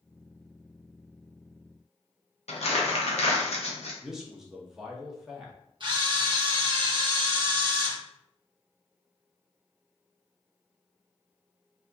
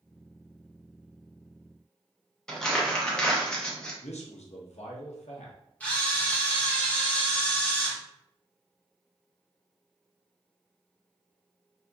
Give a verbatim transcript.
This was the vital fact.